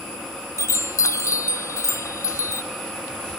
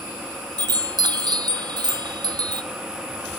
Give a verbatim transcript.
(no speech)